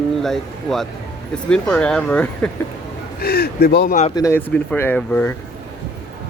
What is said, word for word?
Like what? It's been forever. Diba umaarte ng It's been forever?